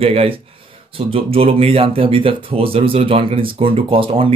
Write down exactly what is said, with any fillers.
Guys. सो जो जो लोग नहीं जानते अभी तक तो वो जरूर जरूर ज्वाइन करें। It's going to cost only